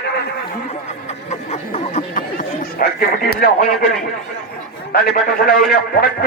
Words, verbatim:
Activities hanya kali. Nanti baca salah oleh orang.